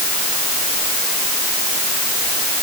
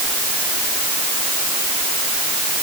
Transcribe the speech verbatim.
(no speech)